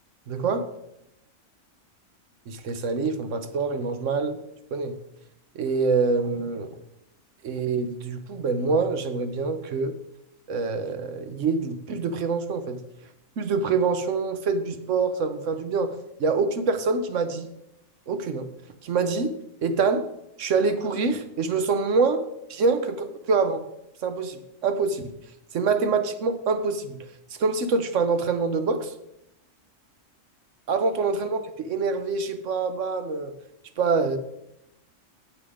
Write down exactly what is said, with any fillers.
De quoi? Ils se laissent aller, ils font pas de sport, ils mangent mal, tu connais. Et, euh, et du coup, ben moi, j'aimerais bien que euh, il y ait du- plus de prévention en fait. Plus de prévention, faites du sport, ça va vous faire du bien. Il n'y a aucune personne qui m'a dit, aucune, hein, qui m'a dit, Ethan, je suis allé courir et je me sens moins bien que, qu'avant. C'est impossible. Impossible. C'est mathématiquement impossible. C'est comme si toi, tu fais un entraînement de boxe. Avant ton entraînement, tu étais énervé, je sais pas, bam, euh, je sais pas, euh,